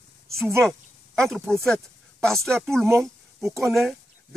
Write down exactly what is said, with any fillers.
souvent, entre prophètes, pasteurs, tout le monde, pour qu'on ait